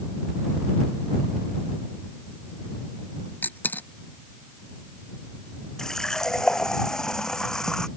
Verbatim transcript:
(no speech)